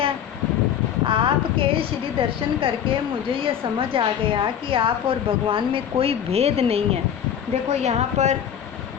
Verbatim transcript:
आपके श्री दर्शन करके मुझे ये समझ आ गया कि आप और भगवान में कोई भेद नहीं है। देखो यहाँ पर